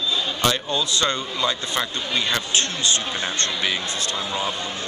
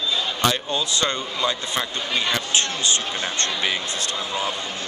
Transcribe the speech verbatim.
I also like the fact that we have two supernatural beings this time rather than one.